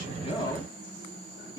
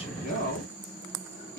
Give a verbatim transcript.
No.